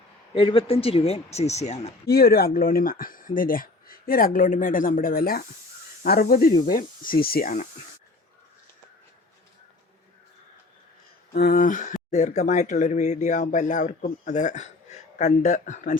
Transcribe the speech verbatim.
എഴുപത്തഞ്ച് രൂപയും C C ആണ്. ഈ ഒരു അഗ്ലോണിമ ഇതിൻ്റെ ഈ ഒരു അഗ്ലോണിമയുടെ നമ്മുടെ വില അറുപത് രൂപയും സി സി ആണ്. ദീർഘമായിട്ടുള്ളൊരു വീഡിയോ ആകുമ്പോൾ എല്ലാവർക്കും അത് കണ്ട് മനസ്സിലാക്കി